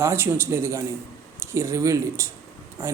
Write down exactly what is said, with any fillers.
దాచి ఉంచలేదు కానీ he revealed it.